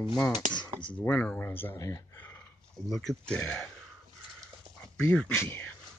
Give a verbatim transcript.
months. This is the winter when I was out here. Look at that. A beer can.